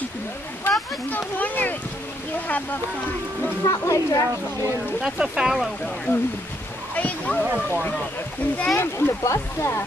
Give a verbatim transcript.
What was the horn you have up on? It's not like that. That's a fallow horn. Mm-hmm. Are you going? Is that in the bus there?